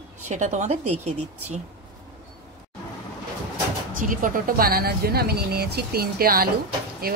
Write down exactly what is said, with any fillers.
সেটা তোমাদের দেখিয়ে দিচ্ছি। চিলি পটেটো বানানোর জন্য আমি নিয়ে নিয়েছি তিনটে আলু।